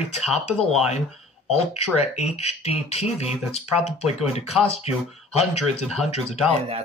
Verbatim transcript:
top-of-the-line Ultra H D T V that's probably going to cost you hundreds and hundreds of dollars.